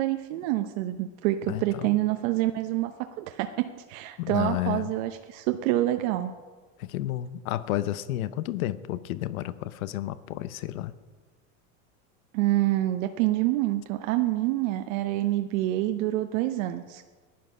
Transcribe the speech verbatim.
em finanças, porque eu Ah, então. pretendo não fazer mais uma faculdade. Então, Não, a pós é. eu acho que supriu legal. É que bom. Após assim, é quanto tempo que demora para fazer uma pós, sei lá? Hum, depende muito. A minha era M B A e durou dois anos.